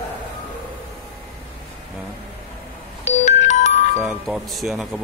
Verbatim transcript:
Ya. Saya tot siya nakabot.